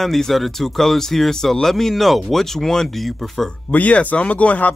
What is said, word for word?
These are the two colors here, so let me know which one do you prefer. But yeah, so I'm gonna go and hop